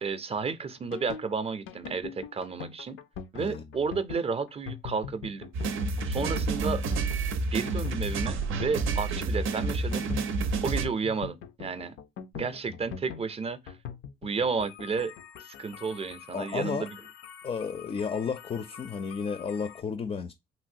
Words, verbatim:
Eee, sahil kısmında bir akrabama gittim evde tek kalmamak için ve orada bile rahat uyuyup kalkabildim. Sonrasında geri döndüm evime ve artçı bir deprem yaşadım. O gece uyuyamadım. Yani gerçekten tek başına uyuyamamak bile sıkıntı oluyor insana. A- Yanında ama bir e, ya Allah korusun, hani yine Allah korudu bence.